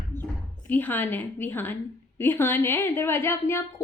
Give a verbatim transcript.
विहान है, विहान विहान है, दरवाज़ा अपने आप